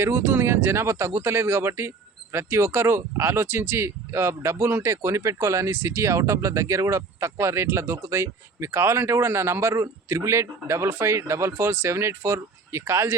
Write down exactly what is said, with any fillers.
పెరుగుతుంది కానీ జనాభా తగ్గుతలేదు కాబట్టి ప్రతి ఒక్కరూ ఆలోచించి డబ్బులు ఉంటే కొనిపెట్టుకోవాలని. సిటీ అవుట్ ఆఫ్ల దగ్గర కూడా తక్కువ రేట్లో దొరుకుతాయి. మీకు కావాలంటే కూడా నా number triple eight double five double four seven eight four ఈ కాల్